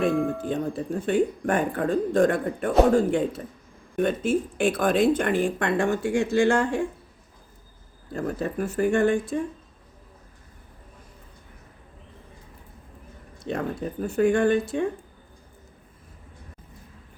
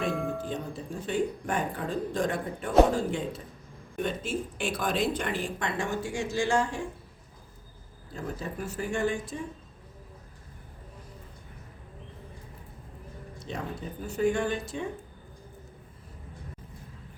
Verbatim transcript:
होती या मदतनं सुई बाहेर काढून दोरा घट्ट ओढून घ्यायचा. वरती एक ऑरेंज आणि एक पांढरा मोती घेतलेला आहे. या मदतनं सुई घालायची. या मदतनं सुई घालायची.